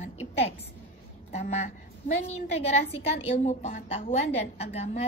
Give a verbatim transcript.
I P T E X. Pertama, mengintegrasikan ilmu pengetahuan dan agama